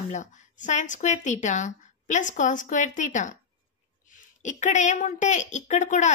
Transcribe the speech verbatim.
Formula sine square theta plus cos square theta. ఇక్కడ ఏముంటే ఇక్కడ కూడా